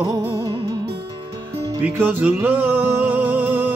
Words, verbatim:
Because of love.